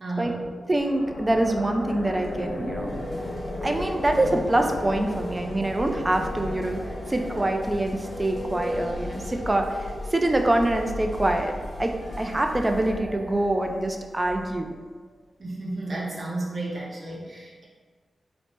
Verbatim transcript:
So I think that is one thing that I can, you know, I mean, that is a plus point for me. I mean, I don't have to, you know, sit quietly and stay quiet, or, you know, sit co- sit in the corner and stay quiet. I, I have that ability to go and just argue. That sounds great, actually.